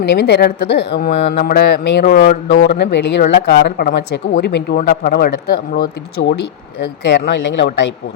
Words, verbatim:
നിവിൻ തിരഞ്ഞെടുത്തത് നമ്മുടെ മെയിൻ ഡോറിന് വെളിയിലുള്ള കാറിൽ പണം വച്ചേക്കും. ഒരു മിനിറ്റ് കൊണ്ട് ആ പണം എടുത്ത് നമ്മൾ തിരിച്ചോടി കയറണം, ഇല്ലെങ്കിൽ ഔട്ടായി പോകും.